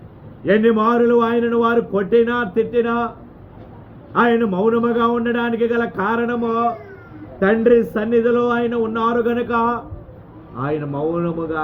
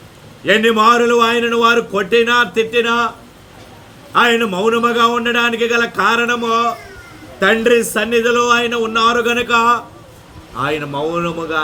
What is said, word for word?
ఎన్ని మారులు ఆయనను వారు కొట్టినా తిట్టినా ఆయన మౌనముగా ఉండడానికి గల కారణము తండ్రి సన్నిధిలో ఆయన ఉన్నారు గనుక ఆయన మౌనముగా